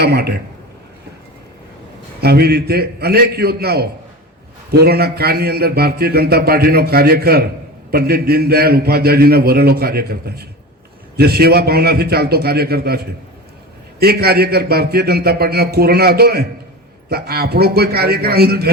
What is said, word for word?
માટે આવી રીતે અનેક યોજનાઓ કોરોના કાળની અંદર ભારતીય જનતા પાર્ટીનો કાર્યકર પંડિત દીનદયાળ ઉપાધ્યાયજીના વરેલો કાર્યકર્તા છે, જે સેવા ભાવનાથી ચાલતો કાર્યકર્તા છે. એ કાર્યકર ભારતીય જનતા પાર્ટીનો કોરોના હતો ને તો આપણો કોઈ કાર્યકર અંદર